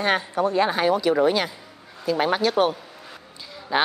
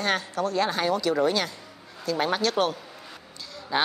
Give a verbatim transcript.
ha, không có giá là hai mươi mốt triệu rưỡi nha, phiên bản mắc nhất luôn. Đó,